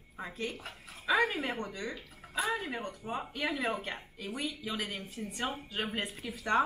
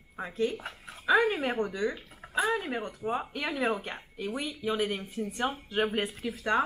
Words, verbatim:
OK? Un numéro deux, un numéro trois et un numéro quatre. Et oui, ils ont des définitions, je vais vous l'expliquer plus tard.